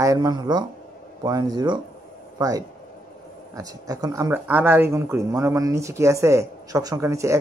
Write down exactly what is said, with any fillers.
আয়ের মান হলো পয়েন্ট জিরো ফাইভ। আচ্ছা, এখন আমরা আর আর গুণ করি। মনে মনে নিচে কি আছে? সব সংখ্যার নিচে এক